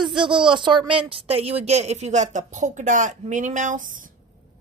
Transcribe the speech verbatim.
This is the little assortment that you would get if you got the polka dot Minnie Mouse.